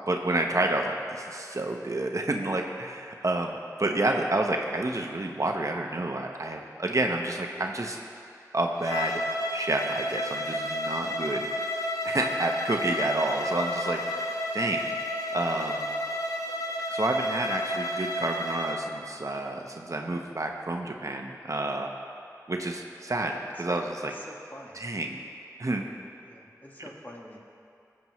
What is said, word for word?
But when I tried it, I was like, "This is so good." And, like, um, but yeah, I was like, I was just really watery. I don't know. I, I again, I'm just like, I'm just a bad chef, I guess. I'm just not good at cooking at all. So I'm just like, dang. Um, so I haven't had actually good carbonara since uh, since I moved back from Japan, uh, which is sad because I was just It's like, so funny. dang. Yeah, it's so funny when